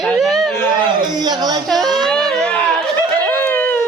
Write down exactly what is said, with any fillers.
Iyak lagi.